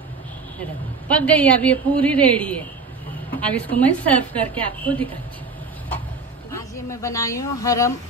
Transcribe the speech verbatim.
पक गई, अब ये पूरी रेडी है। अब इसको मैं सर्व करके आपको दिखाती हूँ। आज ये मैं बनाई हूँ हरम